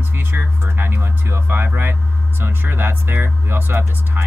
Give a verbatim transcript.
feature for ninety-one two oh five, right? So ensure that's there. We also have this time